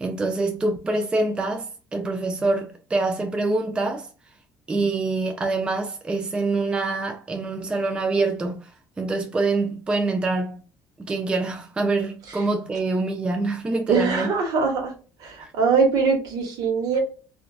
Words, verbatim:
Entonces tú presentas, el profesor te hace preguntas y además es en una, en un salón abierto. Entonces pueden, pueden entrar quien quiera a ver cómo te humillan, literalmente. Ay, pero qué genial.